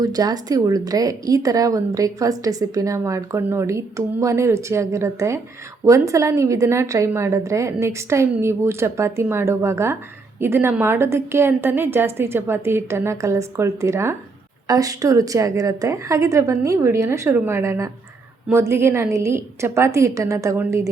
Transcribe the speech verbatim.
ಜಾಸ್ತಿ ಉಳಿದ್ರೆ ಈ ಥರ ಒಂದು ಬ್ರೇಕ್ಫಾಸ್ಟ್ ರೆಸಿಪಿನ ಮಾಡ್ಕೊಂಡು ನೋಡಿ, ತುಂಬಾ ರುಚಿಯಾಗಿರುತ್ತೆ. ಒಂದ್ಸಲ ನೀವು ಇದನ್ನು ಟ್ರೈ ಮಾಡಿದ್ರೆ ನೆಕ್ಸ್ಟ್ ಟೈಮ್ ನೀವು ಚಪಾತಿ ಮಾಡೋವಾಗ ಇದನ್ನು ಮಾಡೋದಕ್ಕೆ ಅಂತಲೇ ಜಾಸ್ತಿ ಚಪಾತಿ ಹಿಟ್ಟನ್ನು ಕಲಿಸ್ಕೊಳ್ತೀರಾ, ಅಷ್ಟು ರುಚಿಯಾಗಿರುತ್ತೆ. ಹಾಗಿದ್ರೆ ಬನ್ನಿ ವಿಡಿಯೋನ ಶುರು ಮಾಡೋಣ. ಮೊದಲಿಗೆ ನಾನಿಲ್ಲಿ ಚಪಾತಿ ಹಿಟ್ಟನ್ನು ತಗೊಂಡಿದ್ದೀನಿ.